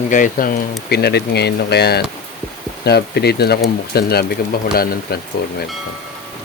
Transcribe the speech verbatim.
Guys, ang pinalit ngayon, no, kaya napilitan akong buksan. Sabi ko ba wala ng transformer.